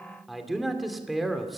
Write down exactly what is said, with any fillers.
I do not despair of